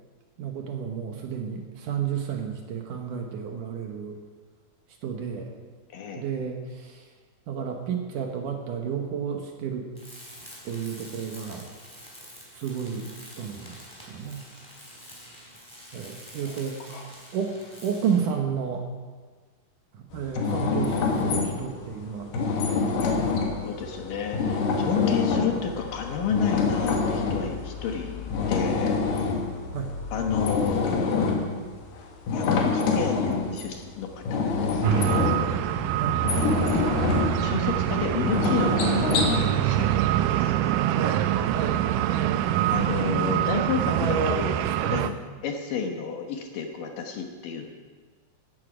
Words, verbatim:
のことももうすでにさんじゅっさいにして考えておられる人で、でだからピッチャーとバッター両方してるというところがすごい人なんですよね。えー、と奥野さんの、えー、尊敬する人っていうのはそうですね、尊敬するというかかなわないなって一人一人で、はい、あの山口県出身の方なんですけど、小説家でウルチーノさんですね。エッセイの生きていく私っていう